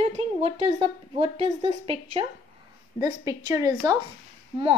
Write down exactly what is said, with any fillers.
you think what is the what is this picture? This picture is of moth.